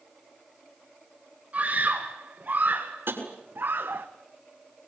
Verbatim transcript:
(no speech)